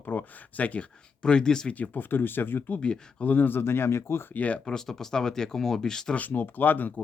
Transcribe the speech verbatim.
про всяких пройдисвітів, повторюся, в Ютубі, головним завданням яких є просто поставити якомога більш страшну обкладинку,